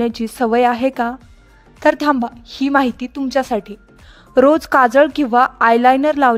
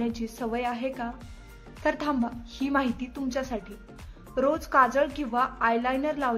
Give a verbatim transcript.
याची सवय आहे का? तर थांबा, ही माहिती तुमच्यासाठी. रोज काजळ किंवा आयलाइनर लावले